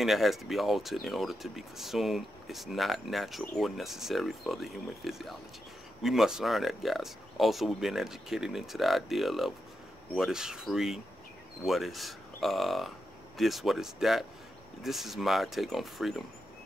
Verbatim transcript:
that has to be altered in order to be consumed. It's not natural or necessary for the human physiology. We must learn that, guys. Also, we've been educated into the idea of what is free, what is uh, this, what is that. This is my take on freedom.